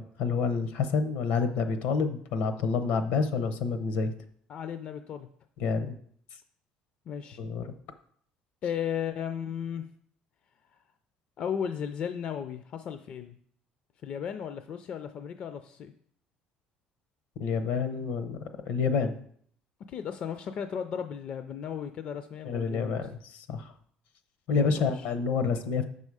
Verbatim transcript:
هل هو الحسن ولا علي بن أبي طالب ولا عبد الله بن عباس ولا أسامة بن زيد؟ علي بن ابي طالب. جامد. ماشي. دورك. أم... اول زلزال نووي حصل فين؟ في اليابان ولا في روسيا ولا في امريكا ولا في الصين؟ اليابان ولا اليابان؟ اكيد، اصلا ما فيش مكان تروح تضرب بال- بالنووي كده رسميا غير غير اليابان. اليابان صح. قول يا يلا باشا خش. اللغة الرسمية